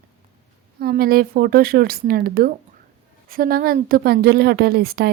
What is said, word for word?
ಆಮೇಲೆ photo shoots ನಡೆದು. So ನಂಗಂತೂ ಪಂಜುರ್ಲಿ ಹೋಟೆಲ್ ಇಷ್ಟ ಆಯಿತು.